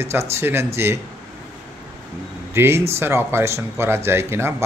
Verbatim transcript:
চাচ্ছিলেন যে ড্রেন ছাড়া অপারেশন করা যায় কিনা।